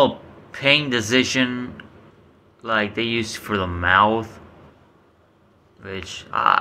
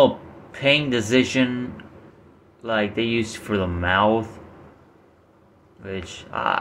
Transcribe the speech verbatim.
a pain decision like they used for the mouth, which I